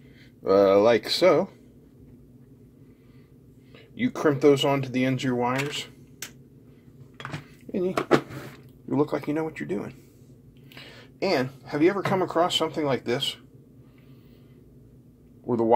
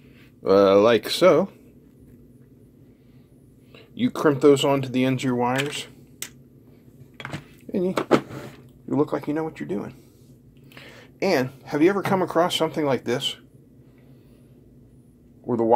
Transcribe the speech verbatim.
uh, like so. You crimp those onto the ends of your wires, and you, you look like you know what you're doing. And have you ever come across something like this, where the